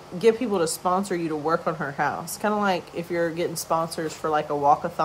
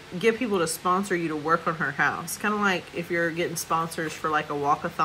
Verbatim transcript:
get people to sponsor you to work on her house. Kind of like if you're getting sponsors for like a walkathon